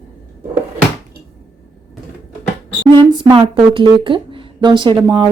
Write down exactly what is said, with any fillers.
ഞാൻ സ്മാർട്ട് പോട്ടിലേക്ക് ദോശയുടെ മാവ്